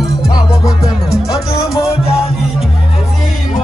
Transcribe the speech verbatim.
(no speech)